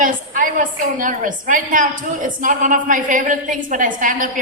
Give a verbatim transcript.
Because I was so nervous. Right now too, it's not one of my favorite things, but I stand up here